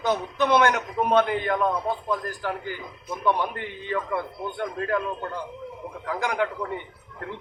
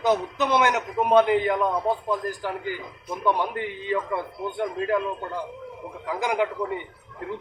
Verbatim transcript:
ఒక ఉత్తమమైన కుటుంబాన్ని ఇలా అబాస్పాలు చేయడానికి కొంతమంది ఈ యొక్క సోషల్ మీడియాలో కూడా ఒక కంకణం కట్టుకొని తిరుగుతూ